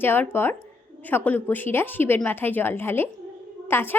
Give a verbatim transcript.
যাওয়ার পর সকল উপসীরা শিবের মাথায় জল ঢালে। তাছাড়া